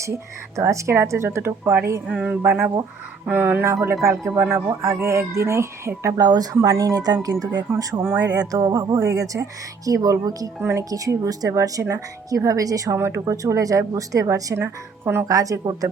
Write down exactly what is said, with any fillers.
তো আজকে রাতে যতটুকু পারি বানাবো, না হলে কালকে বানাবো। আগে একদিনেই একটা ব্লাউজ বানিয়ে নিতাম, কিন্তু এখন সময়ের এত অভাব হয়ে গেছে, কি বলবো, কি মানে কিছুই বুঝতে পারছি না, কিভাবে যে সময়টুকু চলে যায় বুঝতে পারছি না, কোনো কাজই করতে